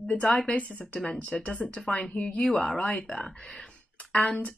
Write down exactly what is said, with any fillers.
the diagnosis of dementia doesn't define who you are either. And